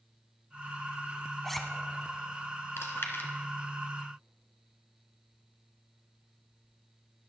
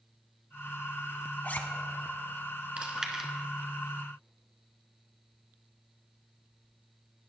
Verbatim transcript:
(no speech)